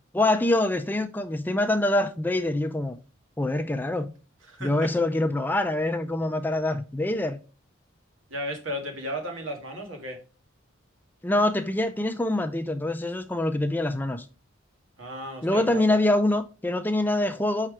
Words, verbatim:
Buah, tío, que estoy, que estoy matando a Darth Vader. Y yo como, joder, qué raro. Yo eso lo quiero probar, a ver cómo matar a Darth Vader. Ya ves, pero ¿te pillaba también las manos o qué? No, te pilla, tienes como un mantito, entonces eso es como lo que te pilla las manos. Ah, hostia, Luego también pues. había uno que no tenía nada de juego,